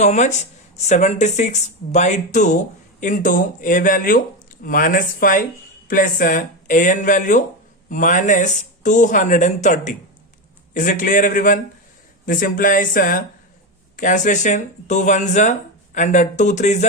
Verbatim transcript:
how much? seventy-six by two into a value minus five plus uh, an value minus two hundred thirty. Is it clear everyone? This implies uh, cancellation two ones uh, and uh, two threes.